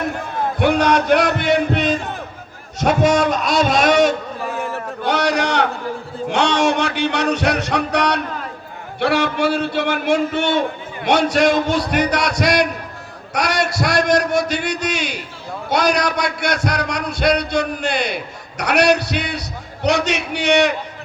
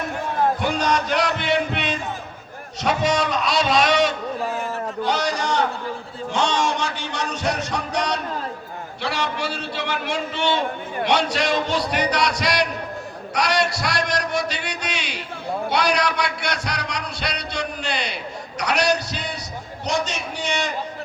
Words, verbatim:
খুলনা জেলা বিএনপির সফল আহ্বায়ক মা ও মাটি মানুষের সন্তান জনাব মনিরুজ্জামান মন্টু মঞ্চে উপস্থিত আছেন। তারেক সাহেবের প্রতিনিধি কয়রা পাটগাছার মানুষের জন্য ধানের শীষ প্রতীক নিয়ে